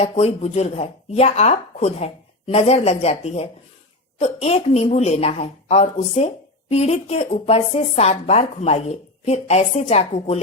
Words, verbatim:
या कोई बुजुर्ग है या आप खुद है, नजर लग जाती है तो एक नींबू लेना है और उसे पीड़ित के ऊपर से सात बार घुमाइए। फिर ऐसे चाकू को